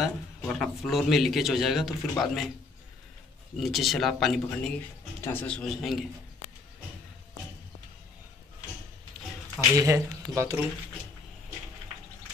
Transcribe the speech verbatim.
वरना फ्लोर में लीकेज हो जाएगा तो फिर बाद में नीचे सैलाब पानी पकड़ने के चांसेस हो जाएंगे। और ये है बाथरूम।